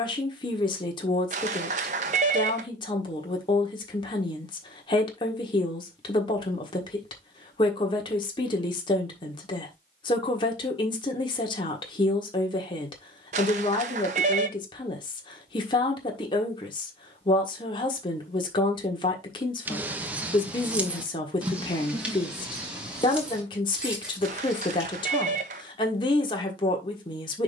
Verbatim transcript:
Rushing furiously towards the gate, down he tumbled with all his companions, head over heels, to the bottom of the pit, where Corvetto speedily stoned them to death. So Corvetto instantly set out heels over head, and arriving at the ogre's palace, he found that the ogress, whilst her husband was gone to invite the kinsfolk, was busying herself with preparing the feast. None of them can speak to the proof without a tongue, and these I have brought with me as witnesses.